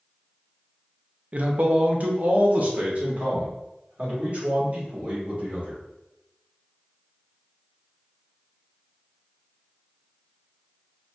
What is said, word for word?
It had belonged to all the states in common, and to each one equally with the other.